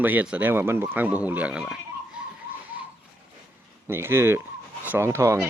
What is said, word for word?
บ่เฮ็ดแสดงว่ามันบ่ฟังบ่ฮู้เรื่องนั่นล่ะนี่คือสองทอง